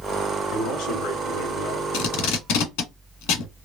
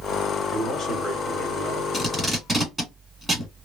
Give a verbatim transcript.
You're also great for